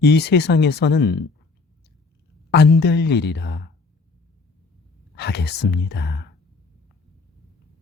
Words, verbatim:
이 세상에서는 안 될 일이라 하겠습니다.